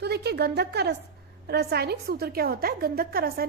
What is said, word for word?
तो देखिए गंधक का रस, रासायनिक सूत्र क्या होता है? गंधक का रासायनिक